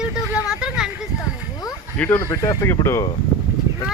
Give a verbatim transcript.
YouTube లో మాత్రం కనిపిస్తావు నువ్వు. యూట్యూబ్ లో పెట్టేస్తా ఇప్పుడు.